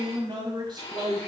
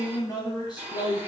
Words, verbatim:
Another explosion.